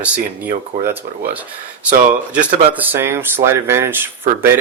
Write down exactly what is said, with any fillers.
seeing Neocore, that's what it was. So just about the same, slight advantage for beta